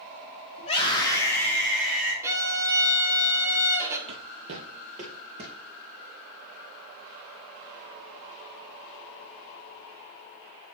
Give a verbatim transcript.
(no speech)